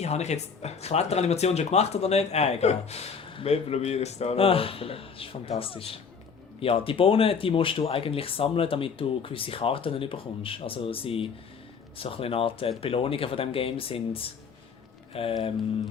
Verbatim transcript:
habe ich jetzt Kletteranimation schon gemacht oder nicht? Äh, egal. Wir probieren es da noch. Ah, das ist fantastisch. Ja, die Bohnen, die musst du eigentlich sammeln, damit du gewisse Karten nicht bekommst. Also sie, so eine Art, die Belohnungen von diesem Game sind ähm,